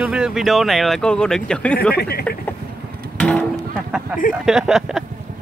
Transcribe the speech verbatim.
Video này là cô cô đừng chửi.